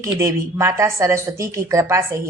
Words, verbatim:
की देवी माता सरस्वती की कृपा से ही